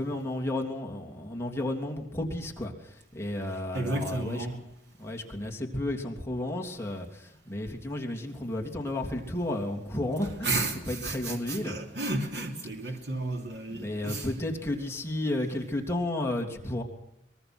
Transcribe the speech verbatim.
en environnement, en environnement propice, quoi. Et, euh, Exactement. Alors, ouais, je, ouais, je connais assez peu Aix-en-Provence, euh, mais effectivement, j'imagine qu'on doit vite en avoir fait le tour euh, en courant. C'est pas une très grande ville. C'est exactement ça. Oui. Mais euh, peut-être que d'ici euh, quelques temps, euh, tu pourras